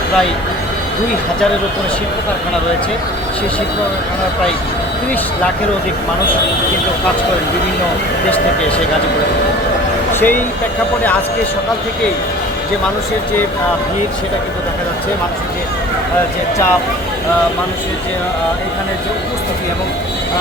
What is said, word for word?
প্রায় দুই হাজারের উপরে শিল্প কারখানা রয়েছে। সেই শিল্প কারখানার প্রায় তিরিশ লাখের অধিক মানুষ কিন্তু কাজ করেন বিভিন্ন দেশ থেকে এসে গাজীপুরে। সেই প্রেক্ষাপটে আজকে সকাল থেকেই যে মানুষের যে ভিড় সেটা কিন্তু দেখা যাচ্ছে, মানুষের যে যে চাপ, মানুষের যে এখানে যে উপস্থিতি এবং